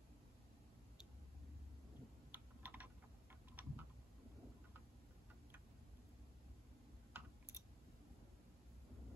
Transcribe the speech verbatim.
(no speech)